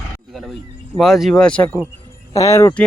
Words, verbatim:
ਬਸ ਜੀ ਬਸ ਛਕੋ ਐ ਰੋਟੀ